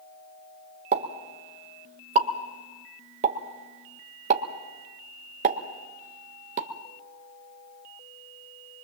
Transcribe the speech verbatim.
(no speech)